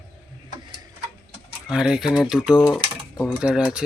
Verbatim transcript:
আর এখানে দুটো কবুতর আছে।